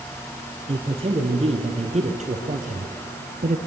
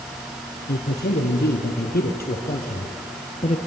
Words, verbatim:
We pretended indeed that they did it to appoint him, but if